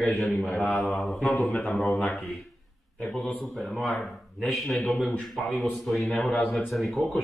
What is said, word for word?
ženy majú. Áno, áno, v tomto sme tam rovnakí. Tak potom super. No a v dnešnej dobe už palivo stojí nehorázne ceny. Koľko